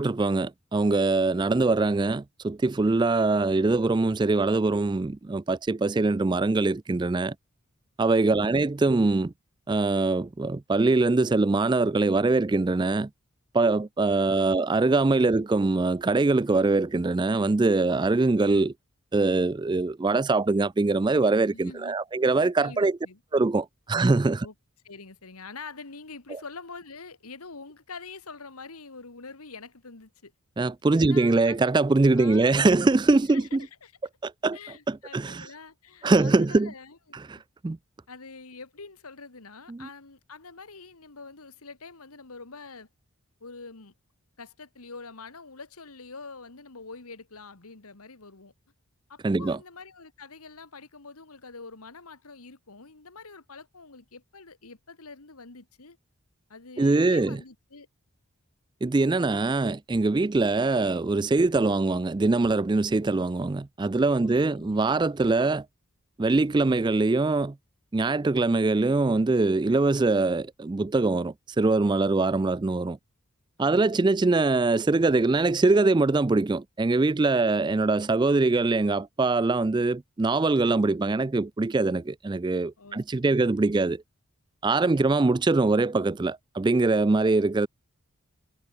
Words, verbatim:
போட்டுருப்பாங்க. அவங்க நடந்து வர்றாங்க. சுத்தி ஃபுல்லா இடதுபுறமும் சரி, வலதுபுறமும் அ பச்சை பசேல் என்று மரங்கள் இருக்கின்றன. அவைகள் அனைத்தும் அ ப பள்ளியிலிருந்து செல்லும் மாணவர்களை வரவேற்கின்றன. ப ப அருகாமையில் இருக்கும் கடைகளுக்கு வரவேற்கின்றன. வந்து அருகுங்கள், அ அ வடை சாப்பிடுங்க அப்படிங்கிற மாரி வரவேற்கின்றன. அப்படிங்கிற மாரி புரியுது, கற்பனை புரியுது. திறன் இருக்கும். ஓ! சரிங்க, சரிங்க. ஆனா அத நீங்க இப்படி சொல்லும்போது, ஏதோ உங்க கதையே சொல்ற மாரி ஒரு உணர்வு எனக்கு தந்துச்சு. அ ஏன்னா புரிஞ்சுக்கிட்டீங்களே! கரெக்ட்டா ஆ புரிஞ்சுக்கிட்டீங்களே! பார்த்தீங்களா? அதனால அது எப்படின்னு சொல்றதுன்னா, அம் அந்த மாரி நம்ப வந்து சில டைம் வந்து நம்ம ரொம்ப ஒரு ம் கஷ்டத்திலயோ, இல்ல மன உளைச்சல்லயோ வந்து நம்ம ஓய்வு எடுக்கலாம் அப்படின்ற மாரி வருவோம். அப்போ கண்டிப்பா. இந்த மாரி ஒரு கதைகள்லாம் படிக்கும்போது உங்களுக்கு அது ஒரு மனமாற்றம் இருக்கும். இந்த மாரி ஒரு பழக்கம் உங்களுக்கு எப்பது எப்பதுலருந்து வந்துச்சு? அது ஏன் இது வந்துச்சு? இது என்னன்னா, எங்க வீட்ல ஒரு செய்தித்தாள் வாங்குவாங்க. தினமலர் அப்படின்னு ஒரு செய்தித்தாள் வாங்குவாங்க. அதுல ஓ! வந்து சரிங்க. வாரத்துல வெள்ளிக்கிழமைகள்லயும், ஞாயிற்றுக்கிழமைகள்லயும் வந்து இலவச புத்தகம் வரும். சிறுவர் மலர், வாரமலர்ன்னு வரும். அதுல சின்ன சின்ன சிறுகதைகள் எனக்கு சிறுகதை மட்டும் தான் பிடிக்கும். எங்க வீட்ல என்னோட சகோதரிகள், எங்க அப்பாலாம் வந்து நாவல்கள்லாம் படிப்பாங்க. எனக்கு பிடிக்காது எனக்கு. எனக்கு ஓ! படிச்சுக்கிட்டே இருக்கிறது பிடிக்காது. ஆரம்பிக்கிறோமா முடிச்சிடணும் ஒரே பக்கத்துல. அப்படிங்கிற மாரி இருக்கிற